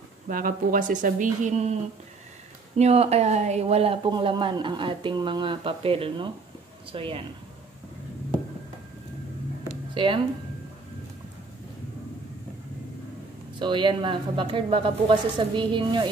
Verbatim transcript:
Baka po kasi sabihin nyo ay wala pong laman ang ating mga papel, no? So, yan. So, yan. So, yan mga kabakerd. Baka po kasi sabihin nyo